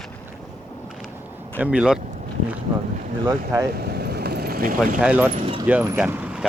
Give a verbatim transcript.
แล้วมีรถมีคนมีรถใช้มีคนใช้รถเยอะเหมือนกัน